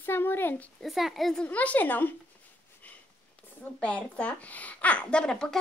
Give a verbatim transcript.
samoręcz, sam, z maszyną. Super, co? A, dobra, pokażę.